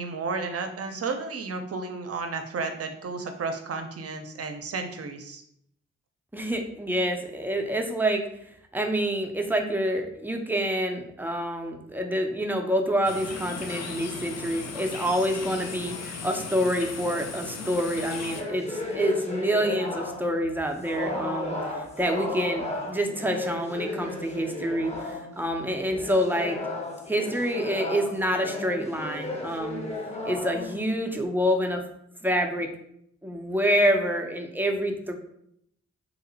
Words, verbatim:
more, and, uh, and suddenly you're pulling on a thread that goes across continents and centuries. Yes, it, it's like, I mean, it's like you're you can um the you know go through all these continents and these centuries. It's always going to be a story for a story. I mean, it's it's millions of stories out there um that we can just touch on when it comes to history. Um and, and so like history i- is not a straight line. Um it's a huge woven of fabric wherever in every th-